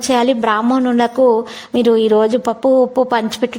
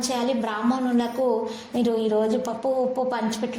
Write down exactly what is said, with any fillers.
చేయాలి. బ్రాహ్మణులకు మీరు ఈరోజు పప్పు ఉప్పు పంచిపెట్టు